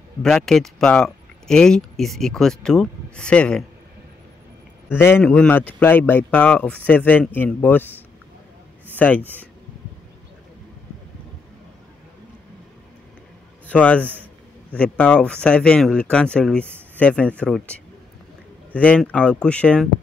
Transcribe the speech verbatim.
bracket power A is equals to seven. Then we multiply by power of seven in both sides. So as the power of seven will cancel with seventh root. Then our equation